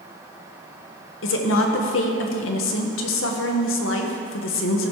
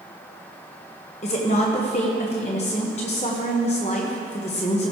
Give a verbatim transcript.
Is it not the fate of the innocent to suffer in this life for the sins of